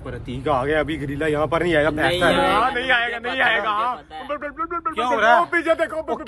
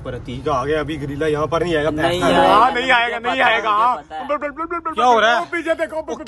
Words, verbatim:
प्रतीक आ गया, अभी ग्रिला यहाँ पर नहीं आएगा। नहीं, नहीं आएगा, नहीं आएगा। क्या हो रहा है? पीछे देखो,